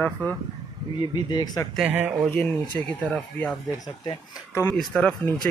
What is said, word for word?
तरफ ये भी देख सकते हैं और ये नीचे की तरफ भी आप देख सकते हैं। तो इस तरफ नीचे